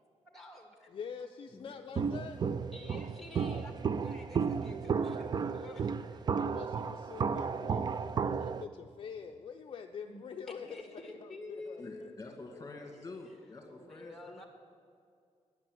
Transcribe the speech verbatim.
Yeah, she snapped like that. Yeah, she did. I said, wait, this is getting too much. Get your fan. Where you at, then? Bring your ass back up there. That's what friends do. That's what friends do.